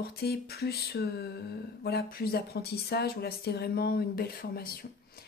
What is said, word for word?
apporter plus, euh, voilà, plus d'apprentissage. Voilà, c'était vraiment une belle formation.